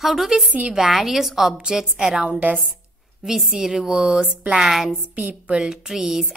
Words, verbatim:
How do we see various objects around us? We see rivers, plants, people, trees,